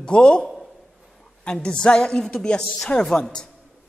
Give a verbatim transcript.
go and desire even to be a servant